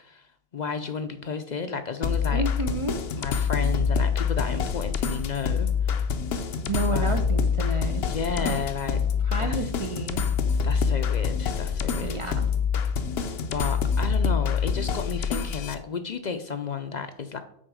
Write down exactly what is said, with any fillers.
why do you want to be posted? Like, as long as like mm-hmm. my friends and like people that are important to me know, no one else needs to know. Yeah, like privacy. That's so weird. That's so weird. Yeah. But I don't know. It just got me thinking. Like, would you date someone that is like